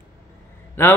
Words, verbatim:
Now